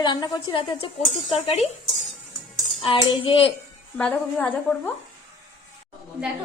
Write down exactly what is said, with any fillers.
রান্না করছি রাতে হচ্ছে কচুর তরকারি আর এই যে বাঁধাকপি ভাজা করবো। দেখো